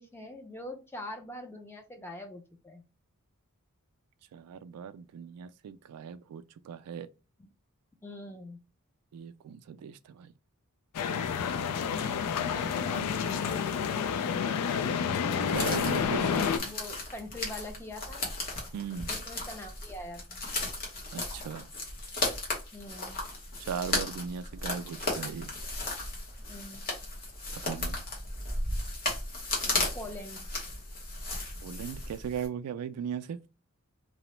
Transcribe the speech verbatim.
है जो चार बार दुनिया से गायब हो चुका है। चार बार दुनिया से गायब हो चुका है। हम्म। ये कौन सा देश था भाई? वो कंट्री वाला किया था, हम्म। उसमें सनाफी आया था। अच्छा। हम्म। चार बार दुनिया से गायब हो चुका है ये। पता नहीं। पोलैंड। पोलैंड कैसे गायब हो गया भाई दुनिया से?